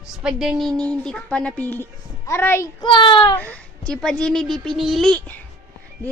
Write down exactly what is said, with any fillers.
Spider Nini, hindi ka pa napili. Aray ko! Chipa Genie, di pinili.